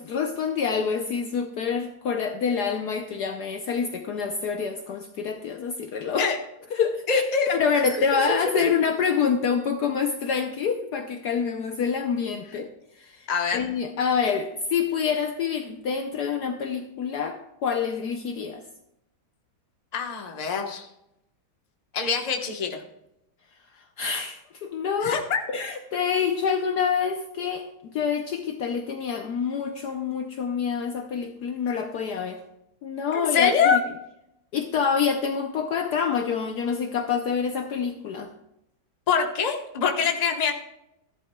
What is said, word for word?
respondí algo así súper del alma y tú ya me saliste con unas teorías conspirativas así reloj. Pero bueno, te voy a hacer una pregunta un poco más tranqui para que calmemos el ambiente. A ver. Eh, a ver, si pudieras vivir dentro de una película, ¿cuál elegirías? A ver. El viaje de Chihiro. No, te he dicho alguna vez que yo de chiquita le tenía mucho, mucho miedo a esa película y no la podía ver. No, ¿en serio? Y todavía tengo un poco de trauma, yo, yo no soy capaz de ver esa película. ¿Por qué? ¿Por qué le tienes miedo?